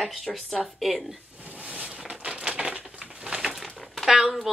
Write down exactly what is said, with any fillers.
extra stuff in. Found one.